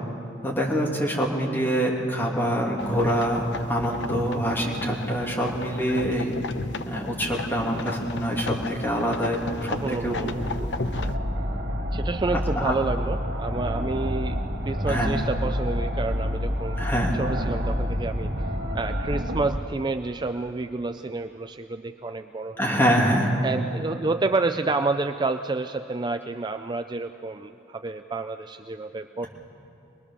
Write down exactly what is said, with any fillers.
তো দেখা যাচ্ছে সব মিলিয়ে খাবার, ঘোরা, আনন্দ, হাসি-ঠাট্টা সব মিলিয়ে এই অ্যা উৎসবটা আমার কাছে মনে হয় সব থেকে আলাদা এবং হুম, সবথেকে হুম। উপভোগ্য। সেটা শুনে খুব আচ্ছা। ভালো লাগলো। আমা আমি ক্রিসমাস হ্যাঁ, জিনিসটা পছন্দ করি। কারণ আমি যখন হ্যাঁ, ছোট ছিলাম তখন থেকে আমি আ ক্রিসমাস থিমের যেসব মুভিগুলো, সিনেমাগুলো সেগুলো দেখে অনেক বড় হয়েছি। হ্যাঁ, হ্যাঁ, হ্যাঁ, হ হতে পারে সেটা আমাদের কালচারের সাথে না কিংবা আমরা যেরকম ভাবে বাংলাদেশে যেভাবে ব